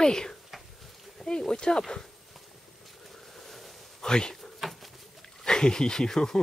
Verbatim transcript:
Hey, hey, what's up? Hey, you.